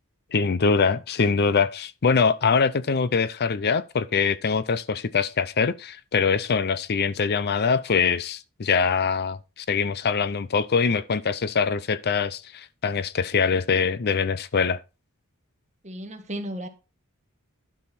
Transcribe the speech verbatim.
Sin duda, sin duda. Bueno, ahora te tengo que dejar ya porque tengo otras cositas que hacer, pero eso, en la siguiente llamada, pues ya seguimos hablando un poco y me cuentas esas recetas tan especiales de, de Venezuela. Fino, fino, Blas.